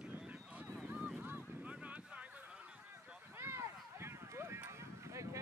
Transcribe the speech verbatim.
Hey,